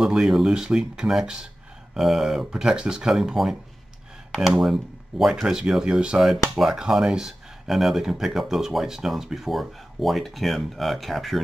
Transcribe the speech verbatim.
solidly or loosely connects, uh, protects this cutting point, and when white tries to get out the other side, black hanes, and now they can pick up those white stones before white can uh, capture